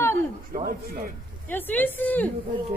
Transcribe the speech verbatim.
Ihr Süßen!